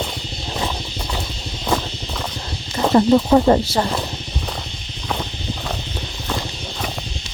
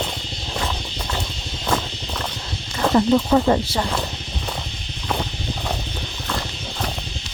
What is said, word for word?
Các bạn nó có vậy sao?